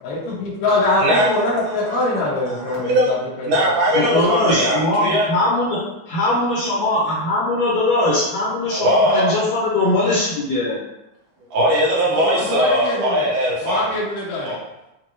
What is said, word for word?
این تو پیتگاه در نه کنه کاری نداره. نه همین رو میگم همون همون شما همون رو داداش همون شما پنجاه سال دنبالش دیگه. آقا یه دقیقه وایسا آقا عرفان یه دونه داره